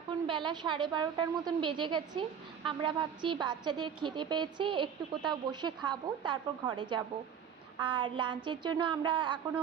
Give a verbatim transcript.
এখন বেলা সাড়ে বারোটার মতন বেজে গেছে। আমরা ভাবছি বাচ্চাদের খেতে পেয়েছে, একটু কোথাও বসে খাবো, তারপর ঘরে যাব। আর লাঞ্চের জন্য আমরা এখনও